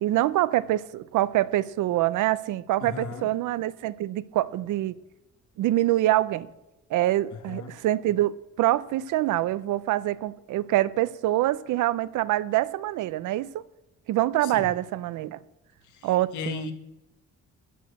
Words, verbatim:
E não qualquer pessoa, qualquer pessoa, né? Assim, qualquer uhum. pessoa não é nesse sentido de, de diminuir alguém. É uhum. sentido profissional. Eu vou fazer com... Eu quero pessoas que realmente trabalhem dessa maneira, não é isso? Que vão trabalhar Sim. dessa maneira. Ótimo. E aí,